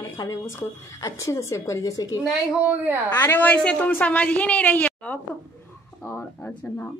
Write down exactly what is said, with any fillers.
खा ले, उसको अच्छे से सेव करिए जैसे कि नहीं हो गया। अरे वैसे तुम समझ ही नहीं रही है। और अर्चना